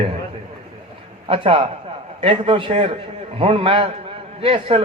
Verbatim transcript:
अच्छा एक दो शेर हुण मैं जिस